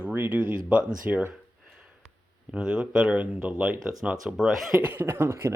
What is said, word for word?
redo these buttons here. You know, they look better in the light that's not so bright. I'm looking